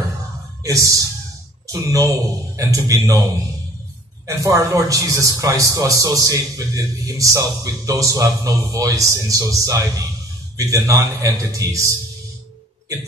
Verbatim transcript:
is to know and to be known. And for our Lord Jesus Christ to associate with himself with those who have no voice in society, with the non-entities.